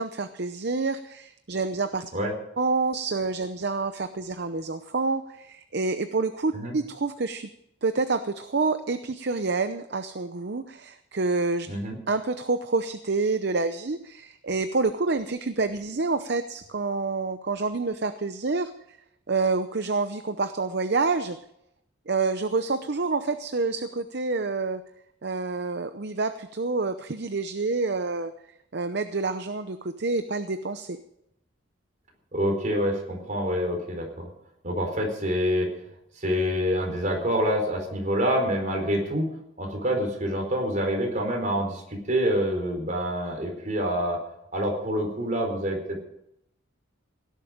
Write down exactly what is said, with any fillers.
me faire plaisir, j'aime bien partir en Ouais. vacances, heu, j'aime bien faire plaisir à mes enfants et et pour le coup, Mmh lui, il mh. trouve que je suis peut-être un peu trop épicurienne à son goût, que je Mmh un mh. peu trop profiter de la vie et pour le coup, bah, il me fait culpabiliser, en fait, quand quand j'ai envie de me faire plaisir, heu, ou que j'ai envie qu'on parte en voyage, heu, je ressens toujours, en fait, ce ce côté, heu heu, où il va plutôt, heu, privilégier, heu heu, mettre de l'argent de côté et pas le dépenser. OK, ouais, je comprends, ouais, OK, d'accord. Donc en fait, c'est c'est un désaccord là, à ce niveau-là, mais malgré tout, en tout cas de ce que j'entends, vous arrivez quand même à en discuter, heu, ben et puis à alors pour le coup là, vous avez peut-être